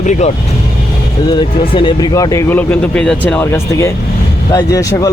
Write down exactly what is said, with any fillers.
Apricot, এই যে দেখতে পাচ্ছেন এপ্রিকট, এগুলো কিন্তু পেয়ে যাচ্ছেন আমার কাছ থেকে। তাই যে সকল